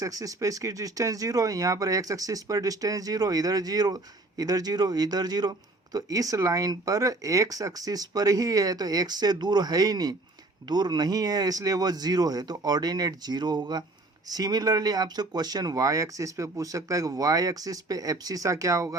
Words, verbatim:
Axis पे इसकी distance zero है, यहाँ पर एक्स एक्सिस पर डिस्टेंस जीरो, इधर जीरो, इधर जीरो, इधर जीरो। तो इस लाइन पर एक्स एक्सिस पर ही है, तो एक्स से दूर है ही नहीं, दूर नहीं है, इसलिए वो जीरो है, तो ऑर्डिनेट जीरो होगा। सिमिलरली आपसे क्वेश्चन वाई एक्सिस पे पूछ सकता है कि वाई एक्सिस पे एब्सिसा क्या होगा।